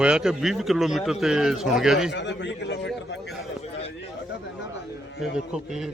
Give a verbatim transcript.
ਹੋਇਆ ਕਿ ਵੀਹ ਕਿਲੋਮੀਟਰ ਤੇ ਸੁਣ ਗਿਆ ਜੀ। ਇਹ ਦੇਖੋ ਕਿ